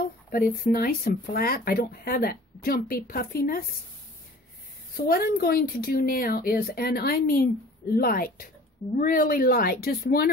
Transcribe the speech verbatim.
but it's nice and flat. I don't have that jumpy puffiness. So what I'm going to do now is, and I mean light, really light, just one